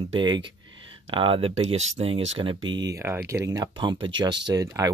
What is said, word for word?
big. Uh, the biggest thing is going to be uh, getting that pump adjusted. I